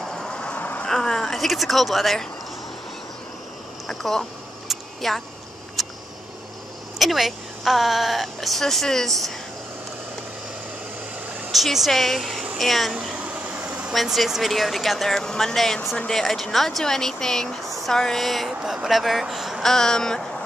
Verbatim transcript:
Uh, I think it's a cold weather. A cool. Yeah. Anyway, uh, so this is Tuesday and Wednesday's video together. Monday and Sunday I did not do anything. Sorry, but whatever. Um,